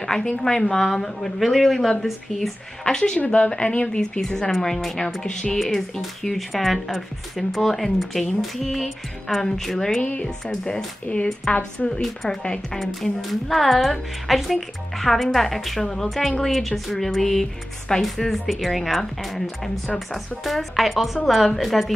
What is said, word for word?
I think my mom would really, really love this piece. Actually, she would love any of these pieces that I'm wearing right now because she is a huge fan of simple and dainty um, jewelry. So this is absolutely perfect. I'm in love. I just think having that extra little dangly just really spices the earring up, and I'm so obsessed with this. I also love that the